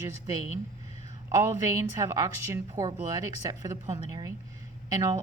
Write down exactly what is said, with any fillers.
is vein. All veins have oxygen poor blood except for the pulmonary, and all